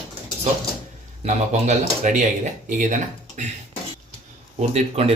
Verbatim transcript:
So ನಮ್ಮ ಪೊಂಗಲ್ ರೆಡಿಯಾಗಿದೆ. ಈಗ ಇದನ್ನು ಹುರಿದಿಟ್ಕೊಂಡಿರೋ